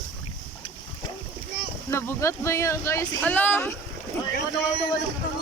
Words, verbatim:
Nabugat ba yan guys? Ala!